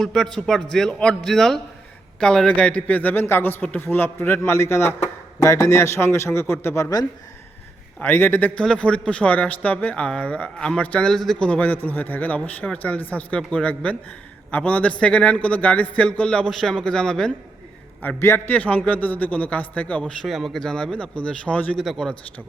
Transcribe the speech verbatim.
ফুল pad super gel original কালারের গাড়িটি পেয়ে যাবেন। কাগজপত্র ফুল আপ টু ডেট, মালিকানা গাড়িটি নেওয়ার সঙ্গে সঙ্গে করতে পারবেন। এই গাড়িটি দেখতে হলে ফরিদপুর শহরে আসতে হবে। আর আমার চ্যানেলে যদি কোনো ভাই নতুন হয়ে থাকেন অবশ্যই আমার চ্যানেলটি সাবস্ক্রাইব করে রাখবেন। আপনাদের সেকেন্ড হ্যান্ড কোনো গাড়ি সেল করলে অবশ্যই আমাকে জানাবেন। আর বিআরটিএ সংক্রান্ত যদি কোনো কাজ থাকে অবশ্যই আমাকে জানাবেন, আপনাদের সহযোগিতা করার চেষ্টা করব।